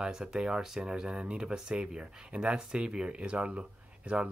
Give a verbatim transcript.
that they are sinners and in need of a Savior, and that Savior is our is our